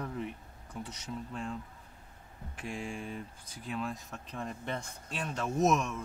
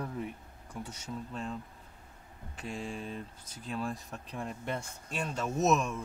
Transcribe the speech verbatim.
Rui contra o Shane McMahon, que é possivelmente the best in the world.